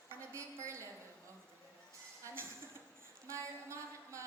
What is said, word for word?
On a day per level. Oh. Ano? ma, ma, ma,